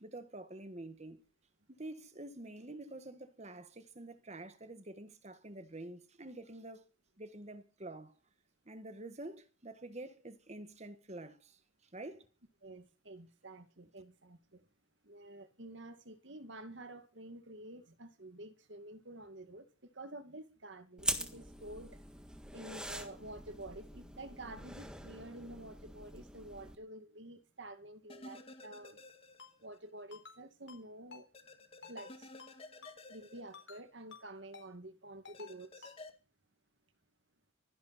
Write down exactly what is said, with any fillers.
without properly maintained. This is mainly because of the plastics and the trash that is getting stuck in the drains and getting the getting them clogged. And the result that we get is instant floods, right? Yes, exactly, exactly. Uh, in our city, one hour of rain creates a s- big swimming pool on the roads because of this garbage which is stored in the water bodies. If that garbage is cleared in the water bodies, the water will be stagnant in that uh, water body itself, so no floods will be occurred and coming on the onto the roads.